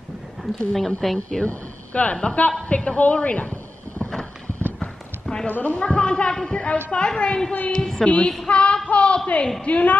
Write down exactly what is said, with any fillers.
I'm telling him thank you. Good. Look up. Take the whole arena. Find a little more contact with your outside rein, please. Keep half halting. Do not